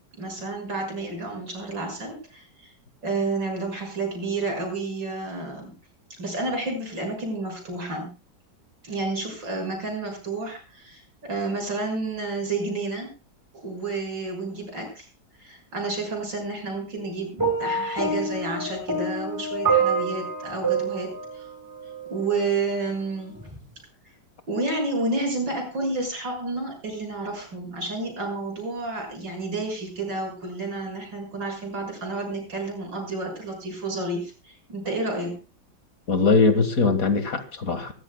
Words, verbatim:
مثلًا بعد ما يرجعوا من شهر العسل، آآ نعمل لهم حفلة كبيرة أوي، بس أنا باحب في الأماكن المفتوحة، يعني نشوف آآ مكان مفتوح آآ مثلًا زي جنينة و ونجيب أكل، أنا شايفة مثلًا إن إحنا ممكن نجيب ح حاجة زي عشا كده وشوية حلويات أو جاتوهات، وآمم ويعني ونعزم بقى كل أصحابنا اللي نعرفهم، عشان يبقى موضوع يعني دافي كده وكلنا إن إحنا نكون عارفين بعض، فنقعد نتكلم ونقضّي وقت لطيف وظريف، أنت إيه رأيك؟ والله بصي، هو انت عندك حق بصراحة.